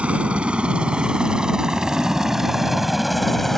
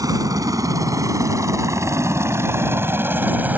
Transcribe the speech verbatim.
(no speech)